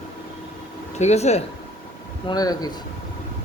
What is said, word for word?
ঠিক আছে, মনে রাখিস।